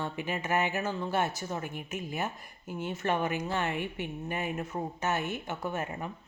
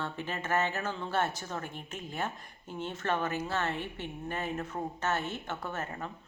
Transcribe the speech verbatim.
പിന്നെ ഡ്രാഗൺ ഒന്നും കായ്ച്ചു തുടങ്ങിയിട്ടില്ല. ഇനി ഫ്ലവറിങ് ആയി പിന്നെ അതിന് ഫ്രൂട്ടായി ഒക്കെ വരണം.